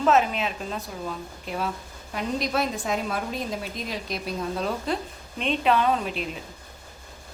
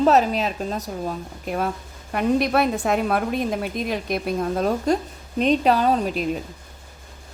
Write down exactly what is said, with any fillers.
ரொம்ப அருமையாக இருக்குன்னு தான் சொல்லுவாங்க. ஓகேவா, கண்டிப்பாக இந்த சாரீ மறுபடியும் இந்த மெட்டீரியல் கேட்பீங்க, அந்தளவுக்கு நீட்டான ஒரு மெட்டீரியல்.